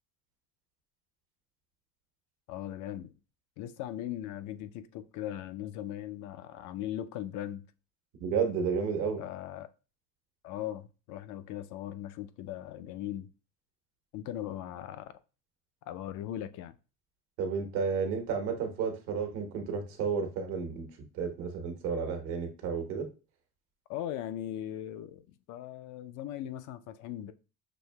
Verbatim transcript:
اه ده جامد. لسه عاملين فيديو تيك توك كده ناس زمان عاملين لوكال براند. بجد ده جامد قوي. ف اه رحنا وكده صورنا شوت كده جميل. ممكن ابقى مع... ابقى اوريهولك يعني. طب انت يعني انت عامة في وقت فراغ ممكن تروح تصور فعلا شوتات مثلا تصور على اغاني بتاع وكده؟ اه يعني ف- زمايلي مثلا فاتحين